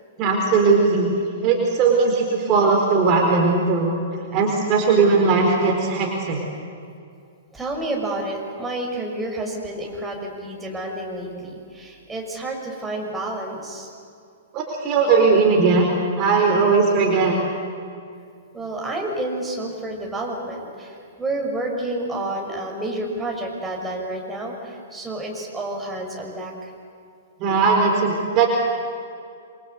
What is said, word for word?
Absolutely. It's so easy to fall off the wagon, though, especially when life gets hectic. Tell me about it. My career has been incredibly demanding lately. It's hard to find balance. What field are you in again? I always forget. Well, I'm in software development. We're working on a major project deadline right now, so it's all hands on deck. Yeah, that's a, that